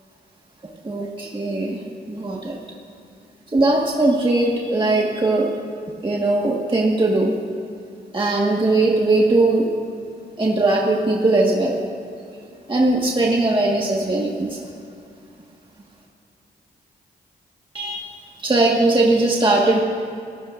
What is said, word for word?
Okay, got it. So that's a great, like, uh, you know, thing to do, and great way to interact with people as well, and spreading awareness as well. You can say. So, like you said, you just started